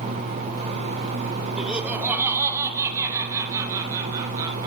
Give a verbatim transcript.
(no speech)